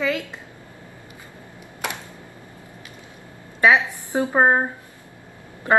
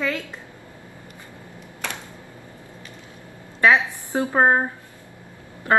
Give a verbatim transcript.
Cake. That's super